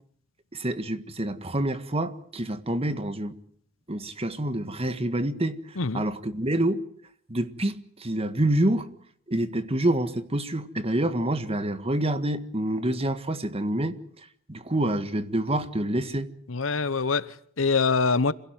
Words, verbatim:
C'est je c'est la première fois qu'il va tomber dans une une situation de vraie rivalité. Mmh mh. Alors que Melo, depuis qu'il a vu le jour, il était toujours en cette posture. Et d'ailleurs, moi, je vais aller regarder une deuxième fois cet animé. Du coup, heu, je vais devoir te laisser. Ouais, ouais, ouais et heu, moi